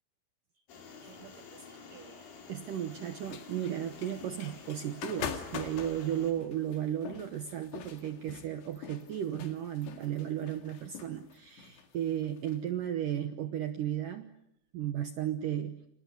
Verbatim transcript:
Este muchacho, mira, tiene cosas positivas. Yo, yo lo, lo valoro y lo resalto porque hay que ser objetivos, ¿no? al, al evaluar a una persona. Eh, en tema de operatividad, bastante